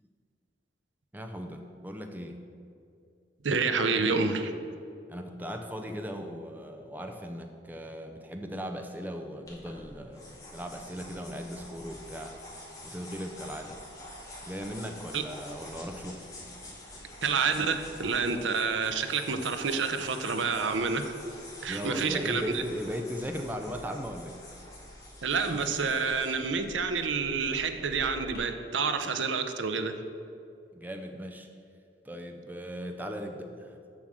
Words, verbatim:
يا حودة بقول لك ايه. ايه يا حبيبي امر. انا كنت قاعد فاضي كده و... وعارف انك آه، بتحب تلعب اسئله وتفضل آه، تلعب اسئله كده ونعد سكور وبتاع وتتغلب كالعاده. جايه منك ولا ولا وراك شغل؟ كالعادة. لا انت شكلك ما تعرفنيش اخر فترة بقى يا عمنا. يا ولا مفيش ايه الكلام بقيت ده. بقيت تذاكر معلومات عامه ولا ايه؟ لا بس آه، نميت يعني الحتة دي عندي بقت تعرف اسئلة اكتر وكده. جامد ماشي. طيب آه، تعالى نبدا.